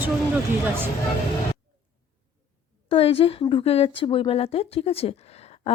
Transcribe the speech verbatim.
প্রচণ্ড ভিড় আছে। তো এই যে ঢুকে গেছি বইমেলাতে, ঠিক আছে।